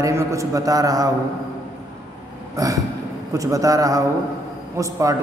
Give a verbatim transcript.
बारे में कुछ बता रहा हूँ कुछ बता रहा हूँ उस पार्ट